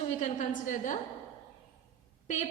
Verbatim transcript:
we can consider the paper